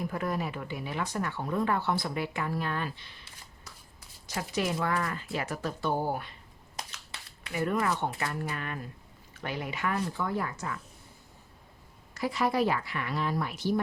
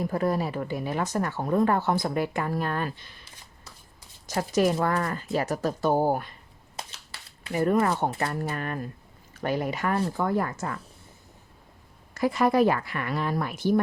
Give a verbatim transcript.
Emperor เนี่ยโดดเด่นในลักษณะของเรื่องราวความสำเร็จการงานชัดเจนว่าอยากจะเติบโตในเรื่องราวของการงานหลายๆท่านก็อยากจะคล้ายๆกับอยากหางานใหม่ที่